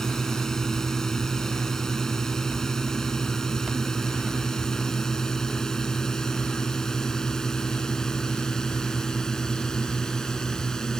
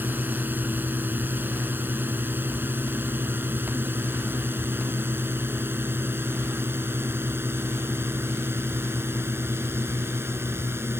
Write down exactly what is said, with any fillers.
(no speech)